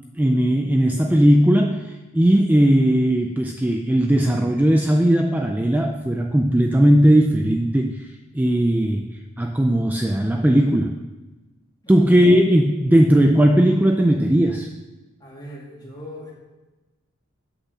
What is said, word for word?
en, en esta película y eh, pues que el desarrollo de esa vida paralela fuera completamente diferente eh, a como se da en la película. ¿Tú qué, dentro de cuál película te meterías? A ver, yo